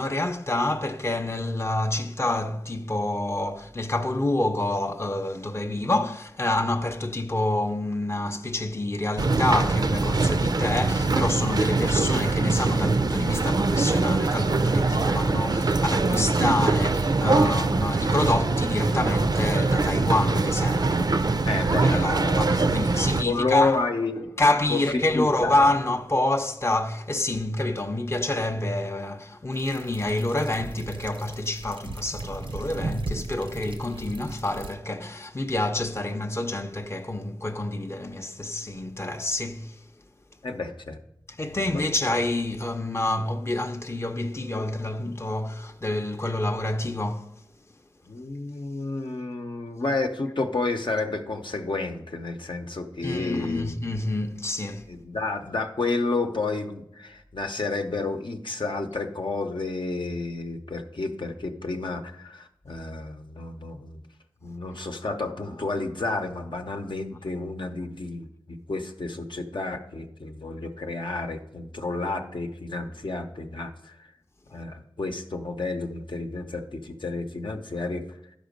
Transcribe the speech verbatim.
In realtà, perché nella città, tipo nel capoluogo eh, dove vivo, eh, hanno aperto tipo una specie di realtà che è una corsa di te, però sono delle persone che ne sanno dal punto di vista professionale, dal punto di vista vanno ad acquistare eh, i prodotti direttamente da Taiwan, ad esempio, per la roba. Quindi significa capire che loro vanno apposta, e sì, capito, mi piacerebbe eh, unirmi ai loro eventi, perché ho partecipato in passato ai loro eventi e spero che li continuino a fare, perché mi piace stare in mezzo a gente che comunque condivide i miei stessi interessi. E beh, certo. E te invece hai um, obiet- altri obiettivi oltre al punto del quello lavorativo? Mm, beh, tutto poi sarebbe conseguente, nel senso Mm, che mhm, sì. da, da quello poi nascerebbero X altre cose, perché, perché prima eh, non, non- non sono stato a puntualizzare, ma banalmente una di, di- di queste società che, che voglio creare, controllate e finanziate da eh, questo modello di intelligenza artificiale finanziaria,